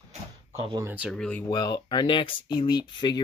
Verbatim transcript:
Complements it really well. Our next Elite figure